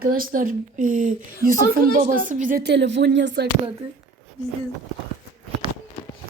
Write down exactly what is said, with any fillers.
Arkadaşlar e, Yusuf'un Arkadaşlar. babası bize telefon yasakladı. Biz de